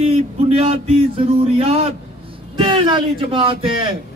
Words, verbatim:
बुनियादी जरूरियात देने वाली जमात है।